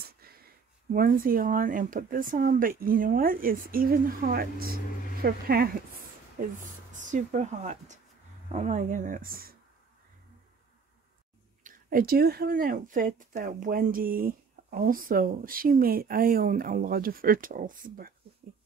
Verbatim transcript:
this onesie on and put this on, but you know what? It's even hot for pants. It's super hot. Oh my goodness. I do have an outfit that Wendy also, she made, I own a lot of her dolls, by the way.